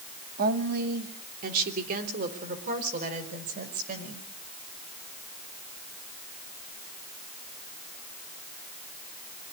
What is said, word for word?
Only, and she began to look for her parcel that had been set spinning.